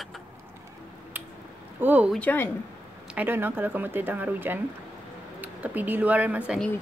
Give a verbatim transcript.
Oh, hujan. I don't know kalau kamu terdengar hujan. Tapi di luar masa ni